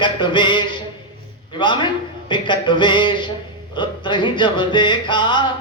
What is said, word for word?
कटवेश विवाह में विकट वेश रुद्र ही जब देखा